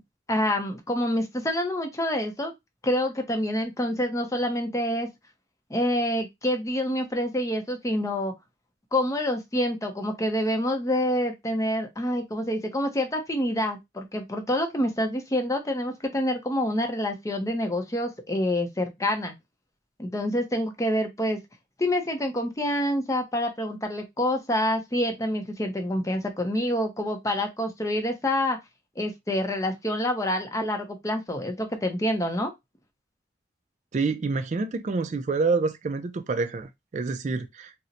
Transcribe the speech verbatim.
Am, como me estás hablando mucho de eso, creo que también entonces no solamente es eh, qué Dios me ofrece y eso, sino cómo lo siento, como que debemos de tener, ay, ¿cómo se dice? Como cierta afinidad, porque por todo lo que me estás diciendo, tenemos que tener como una relación de negocios eh, cercana. Entonces tengo que ver, pues, si me siento en confianza para preguntarle cosas, si él también se siente en confianza conmigo, como para construir esa, este, relación laboral a largo plazo. Es lo que te entiendo, ¿no? Sí, imagínate como si fueras básicamente tu pareja. Es decir,